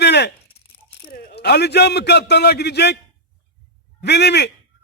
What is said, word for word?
Ali Can mı kaptana gidecek? Veli mi?